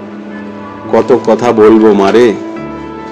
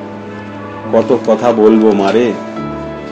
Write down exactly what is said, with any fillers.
কত কথা বলবো মারে,